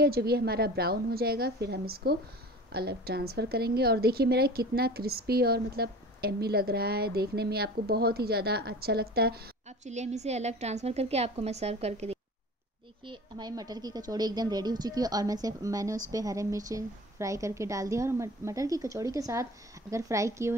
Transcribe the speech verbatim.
जब ये हमारा ब्राउन हो जाएगा फिर हम इसको अलग ट्रांसफ़र करेंगे। और देखिए मेरा कितना क्रिस्पी और मतलब यम्मी लग रहा है, देखने में आपको बहुत ही ज़्यादा अच्छा लगता है। अब चलिए हम इसे अलग ट्रांसफ़र करके आपको मैं सर्व करके देखिए हमारी मटर की कचौड़ी एकदम रेडी हो चुकी है। और मैं से मैंने उस पर हरे मिर्च फ्राई करके डाल दिया। और मटर की कचौड़ी के साथ अगर फ्राई किए